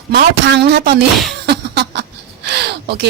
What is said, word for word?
เมาส์พังนะคะตอนนี้ โอเค